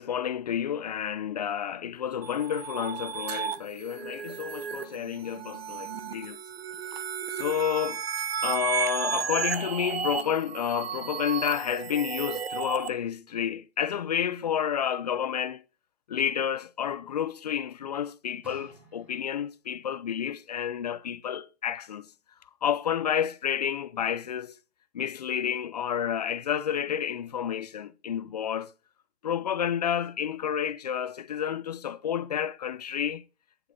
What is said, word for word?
responding to you, and uh, it was a wonderful answer provided by you, and thank you so much for sharing your personal experience. So, uh, according to me, propon- uh, propaganda has been used throughout the history as a way for uh, government leaders or groups to influence people's opinions, people beliefs, and uh, people actions, often by spreading biases, misleading, or uh, exaggerated information in wars. Propagandas encourage uh, citizens to support their country